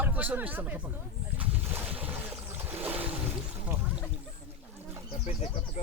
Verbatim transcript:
Kısalım işte kapat. Kapıyı kapı